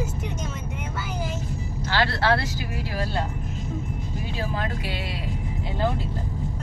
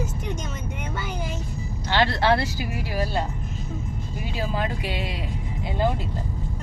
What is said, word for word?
ಆದಷ್ಟು ವಿಡಿಯೋ ಅಲ್ಲ, ವಿಡಿಯೋ ಮಾಡೋಕೆ ಅಲೌಡ್ ಇಲ್ಲ.